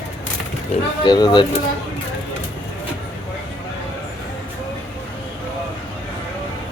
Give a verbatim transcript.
ചെറുതായിട്ട്